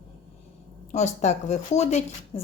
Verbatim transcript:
Ось так виходить.